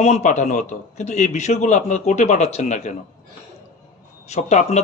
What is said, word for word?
সমন পাঠানো হতো, কিন্তু এই বিষয়গুলো আপনারা কোর্টে পাঠাচ্ছেন না কেন? সবটা আপনার